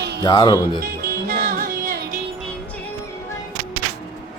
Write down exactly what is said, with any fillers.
யாரோட பஞ்சாயத்து?